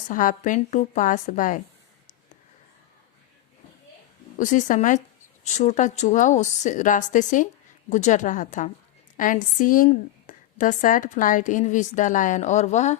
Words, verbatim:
happened to pass by. उसी समय छोटा चूहा उस रास्ते से गुजर रहा था. And seeing the sad plight in which the lion, और वह